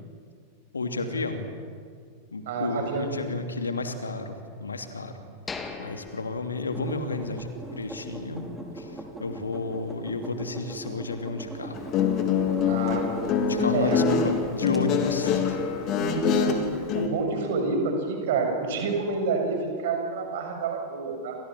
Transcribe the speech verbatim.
Ou de avião? Ah, avião. De avião que ele é mais caro, mais caro. Mas provavelmente eu vou me organizar de bonitinho. Eu vou, eu vou decidir se eu vou de avião ou de carro. Ah, de carro é de ônibus. O bom de Floripa aqui, cara, eu te recomendaria ficar na Barra da Lagoa, tá?